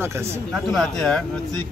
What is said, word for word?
Kasi. Natuna tia,